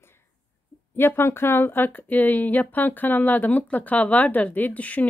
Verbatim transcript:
Yapan kanal yapan kanallarda mutlaka vardır diye düşünüyorum.